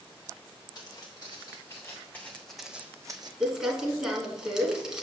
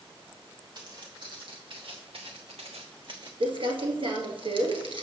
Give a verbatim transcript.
Disgusting sound of food.